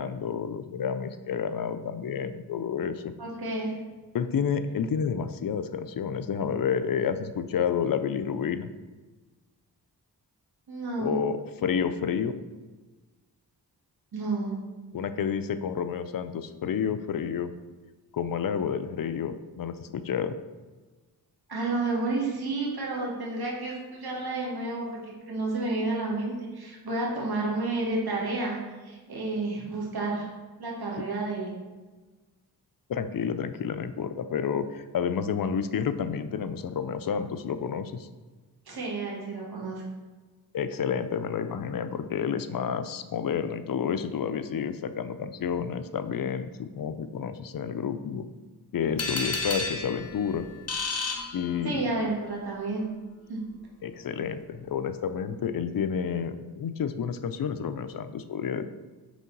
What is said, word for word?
los Grammys que ha ganado también, todo eso. Okey. Él tiene, él tiene demasiadas canciones, déjame ver, eh, ¿has escuchado La Bilirrubina No, o Frío Frío? no. Una que dice con Romeo Santos, frío, frío, como el agua del río, ¿no la has escuchado? A lo mejor y sí, pero tendría que escucharla de nuevo porque que no se me viene a la mente. Voy a tomarme de tarea, eh, buscar la carrera de él. Tranquila, tranquila, no importa, pero además de Juan Luis Guerra también tenemos a Romeo Santos, ¿lo conoces? Sí, a él sí lo conozco. Excelente, me lo imaginé, porque él es más moderno y todo eso, todavía sigue sacando canciones, también supongo que conoces en el grupo que él solía estar, que es Aventura, Sí, y Aventura también. excelente, honestamente, él tiene muchas buenas canciones, Romeo Santos, podría